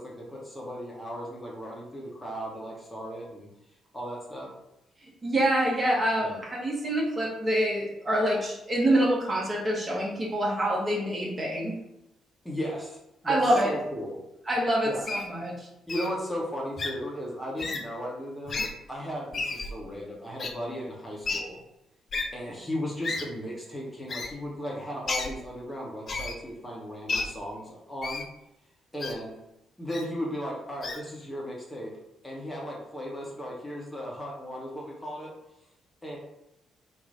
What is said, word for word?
Like they put so many hours in like running through the crowd to like start it and all that stuff. Yeah, yeah. Um, have you seen the clip? They are like in the middle of a concert, they're showing people how they made Bang. Yes. I love so it. Cool. I love it yeah. so much. You know what's so funny too is I didn't know I knew them. I had this is so random. I had a buddy in high school, and he was just a mixtape king. Like he would like have all these underground websites he would find random songs on, and then he would be like, "All right, this is your mixtape," and he had like playlists. Like here's the Hut One is what we called it, and